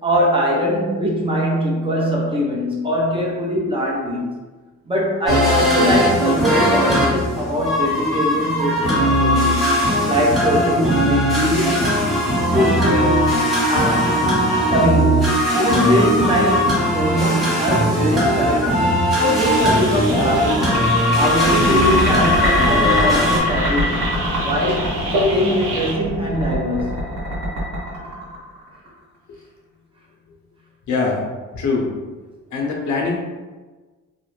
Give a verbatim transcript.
or iron, which might require supplements or carefully planned meals. But I also like to be about vegetarian sources of protein, like tofu, legumes, fish meat, and legumes. Food rich like protein has rich fat, so they can become hardy. Our nutrition science and other science topics, while staying interesting and diverse. Yeah, true. And the planning